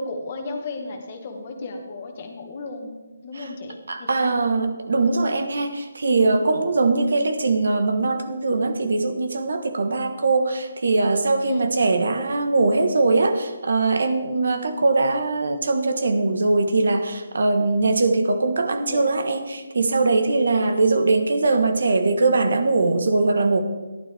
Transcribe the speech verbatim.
của giáo viên là sẽ trùng với giờ của trẻ ngủ luôn, đúng hông chị? Hay sao? À, đúng rồi em ha. Thì, ờ, cũng giống như cái lịch trình, ờ, mầm non thông thường á, thì ví dụ như trong lớp thì có ba cô, thì, ờ, sau khi mà Ừm. trẻ đã ngủ hết rồi á, ờ, em ơ, các cô đã trông cho trẻ ngủ rồi thì là, ờ, nhà trường thì có cung cấp ăn trưa á Dạ. em. Thì sau đấy thì là ví dụ đến cái giờ mà trẻ về cơ bản đã ngủ rồi hoặc là ngủ